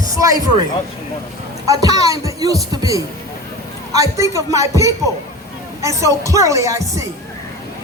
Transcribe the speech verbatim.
slavery, a time that used to be. I think of my people, and so clearly I see.